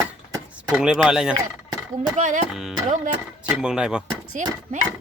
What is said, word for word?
ปรุงเรียบร้อยแล้วยังปรุงเรียบร้อยแล้วลงแล้วชิมเบิ่งได้ป่ะชิมไหม